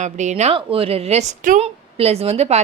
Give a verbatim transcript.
அப்படின்னா ஒரு rest room plus வந்து